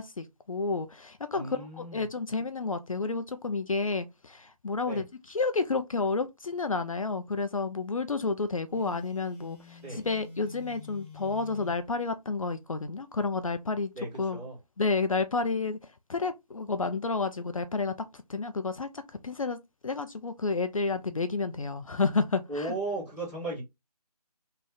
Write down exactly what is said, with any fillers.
수 있고 약간 그런 거 예 음. 좀 재밌는 것 같아요. 그리고 쪼끔 이게 뭐라고 해야 네. 되지? 키우기 그렇게 어렵지는 않아요. 그래서 뭐 물도 줘도 되고 아니면 뭐 네. 집에 요즘에 좀 더워져서 날파리 같은 거 있거든요. 그런 거 날파리 네 쪼끔 그쵸. 네 날파리 트랩 그거 만들어 가지고 날파리가 딱 붙으면 그거 살짝 그 핀셋으로 떼 가지고 그 애들한테 먹이면 돼요. 오 그거 정말 이